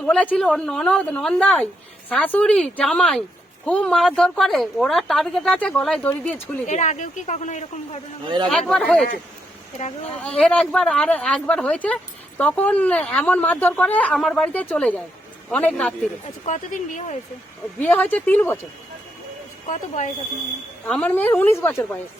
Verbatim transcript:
বলেছিল ননদ নন্দাই শাশুড়ি জামাই খুব মারধর করে, ওরা টার্গেট আছে গলায় দড়ি দিয়ে ঝুলি। এর আগেও কি কখনো এরকম ঘটনা? একবার হয়েছে, এর একবার আর একবার হয়েছে, তখন এমন মারধর করে আমার বাড়িতে চলে যায় অনেক রাত্রিরে। কতদিন বিয়ে হয়েছে? বিয়ে হয়েছে তিন বছর। কত বয়স আপনার? আমার মেয়ের উনিশ বছর বয়স।